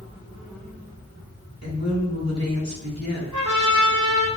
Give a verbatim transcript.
And when will the dance begin?